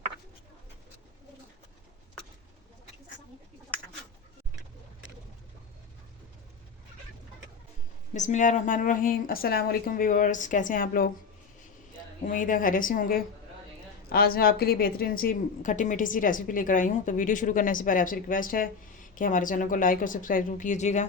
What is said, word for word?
बिस्मिल्लाहिर्रहमानिर्रहीम। अस्सलाम वालेकुम व्यूअर्स, कैसे हैं आप लोग? उम्मीद है खैरियत से होंगे। आज मैं आपके लिए बेहतरीन सी खट्टी मीठी सी रेसिपी लेकर आई हूँ। तो वीडियो शुरू करने से पहले आपसे रिक्वेस्ट है कि हमारे चैनल को लाइक और सब्सक्राइब कीजिएगा